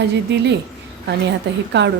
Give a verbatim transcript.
भाजी दिली आणि आता हे काढून